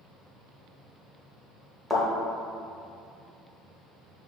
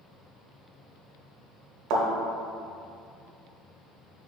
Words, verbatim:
(no speech)